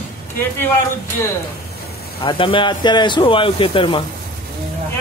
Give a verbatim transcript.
ખેતી વાળું જ છે. હા, તમે અત્યારે શું વાવ્યું ખેતરમાં?